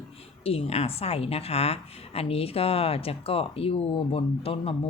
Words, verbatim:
อิงอาศัยนะคะอันนี้ก็จะเกาะอยู่บนต้นมะม่วง